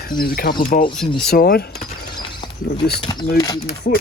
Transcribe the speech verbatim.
And there's a couple of bolts in the side that I just moved with my foot.